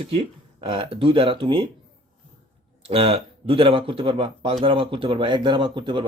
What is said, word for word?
কি দুই দ্বারা তুমি দুই দ্বারা ভাগ করতে পারবা, পাঁচ দ্বারা ভাগ করতে পারবা, এক দ্বারা ভাগ করতে পারবা।